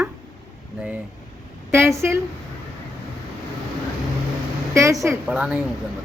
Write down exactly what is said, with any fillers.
नहीं। तहसील तहसील पढ़ा नहीं हूँ।